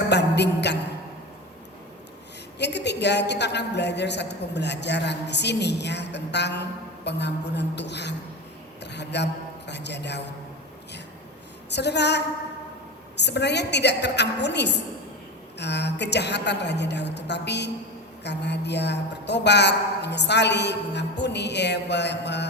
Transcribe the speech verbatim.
bandingkan. Yang ketiga, kita akan belajar satu pembelajaran di sini ya tentang pengampunan Tuhan terhadap Raja Daud. Ya. Saudara, sebenarnya tidak terampuni uh, kejahatan Raja Daud, tetapi karena dia bertobat, menyesali, mengampuni, eh, me, me,